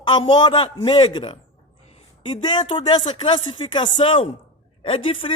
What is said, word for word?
amora negra. E dentro dessa classificação é diferente.